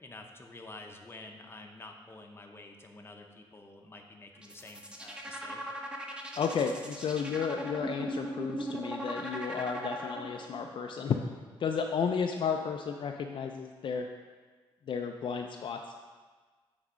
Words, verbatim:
enough to realize when I'm not pulling my weight and when other people might be making the same uh, mistake. Okay, so your your answer proves to me that you are definitely a smart person, because only a smart person recognizes their their blind spots.